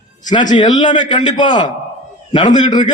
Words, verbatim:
Snatching எல்லாமே கண்டிப்பா நடந்துகிட்டு இருக்கு.